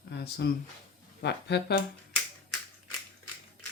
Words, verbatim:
uh, some black pepper,